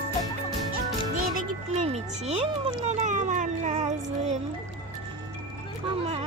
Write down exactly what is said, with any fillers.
Diye de gitmem için bunları ayarlamam lazım. Tamam.